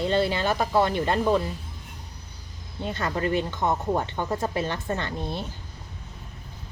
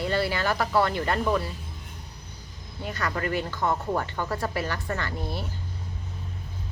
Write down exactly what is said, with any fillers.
เลยนะแล้วตะกอนอยู่ด้านบนนี่ค่ะบริเวณคอขวดเขาก็จะเป็นลักษณะนี้